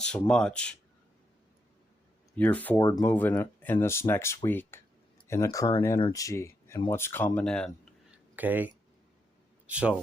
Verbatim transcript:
so much, you're forward moving in this next week, in the current energy and what's coming in. Okay? So